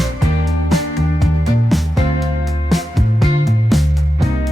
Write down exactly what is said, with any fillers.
(no speech)